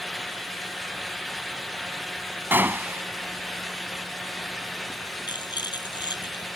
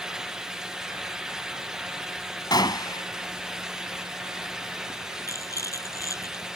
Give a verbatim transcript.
(no speech)